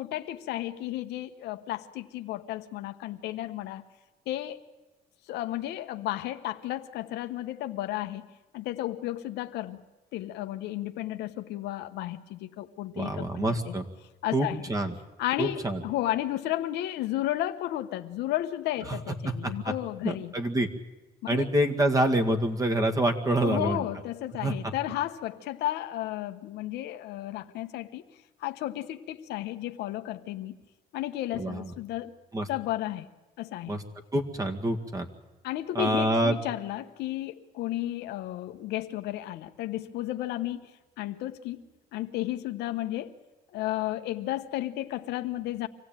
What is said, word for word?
छोट्या टिप्स आहे की हे जे प्लास्टिकची बॉटल्स म्हणा, कंटेनर म्हणा, ते म्हणजे बाहेर टाकलंच कचऱ्यामध्ये तर बरं आहे आणि त्याचा उपयोगसुद्धा करतील म्हणजे इंडिपेंडंट असो किंवा बाहेरची जी कोणतीही वाह! वाह! कंपनी मस्त. असेल असं खूप आहे. छान, आणि खूप छान. हो आणि दुसरं म्हणजे झुरळं पण होतात. झुरळसुद्धा येतात त्याच्याने हो घरी. अगदी आणि म्हणजे ते एकदा झाले मग तुमचं घराचा वाटोळा झालं हो, म्हणतात. तसंच आहे. तर हा स्वच्छता अ, म्हणजे अ, राखण्यासाठी हा छोटीशी टिप्स आहे जे फॉलो करते मी आणि केलं वाह! स वाह! सुद्धा तर मस्त. बरं आहे, असं आहे. मस्त. खूप छान, खूप छान. आणि तुम्ही हेच अ विचारला, की कोणी अ, गेस्ट वगैरे आला, तर डिस्पोजेबल आम्ही आणतोच की आणि तेही सुद्धा म्हणजे अ, एकदाच तरी ते कचऱ्यांमध्ये जा